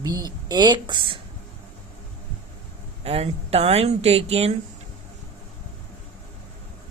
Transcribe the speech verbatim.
bx and time taken